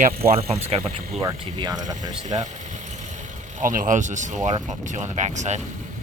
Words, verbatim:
Yep, water pump's got a bunch of Blue Arc T V on it up there. See that? All new hoses to the water pump too on the backside.